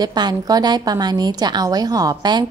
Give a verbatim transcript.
เจ๊ปันก็ได้ประมาณนี้จะเอาไว้ห่อแป้ง